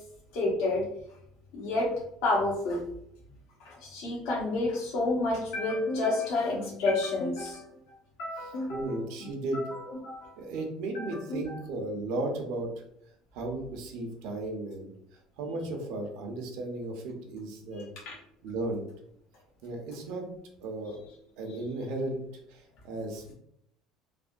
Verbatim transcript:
stated yet powerful. She conveyed so much with just her expressions. Hmm, she did. It made me think a lot about how we perceive time and how much of our understanding of it is uh, learned. Yeah, it's not uh, an inherent as